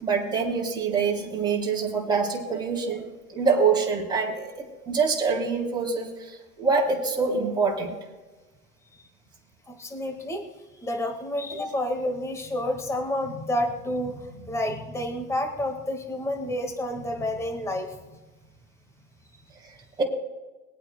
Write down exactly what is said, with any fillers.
But then you see these images of a plastic pollution in the ocean, and it just reinforces why it's so important. Absolutely. The documentary probably showed some of that too, right? The impact of the human waste on the marine life.